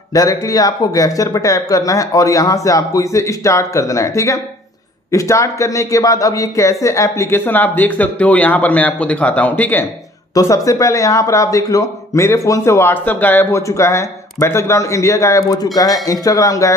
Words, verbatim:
Directly आपको gesture पे tap करना है और यहाँ से आपको इसे स्टार्ट कर देना है। ठीक है, स्टार्ट करने के बाद अब ये कैसे एप्लीकेशन आप देख सकते हो यहाँ पर मैं आपको दिखाता हूँ। ठीक है, तो सबसे पहले यहाँ पर आप देख लो, मेरे फोन से व्हाट्सएप गायब हो चुका है, बैटलग्राउंड इंडिया गायब हो चुका है, इंस्टाग्राम गायब